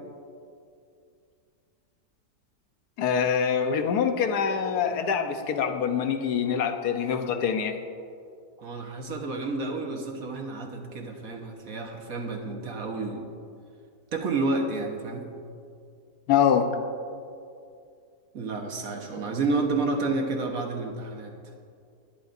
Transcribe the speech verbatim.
آه ممكن آه، ادعبس كده عقبال ما نيجي نلعب تاني، نفضى تاني يعني. اه انا حاسسها هتبقى جامدة قوي، بالذات لو احنا عدد كده فاهم، هتلاقيها حرفيا بقت ممتعة قوي وتاكل الوقت يعني فاهم. اه. لا بس عايش والله، عايزين نقعد مرة تانية كده بعد الامتحانات.